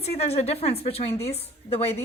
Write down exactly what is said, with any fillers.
See, there's a difference between these, the way these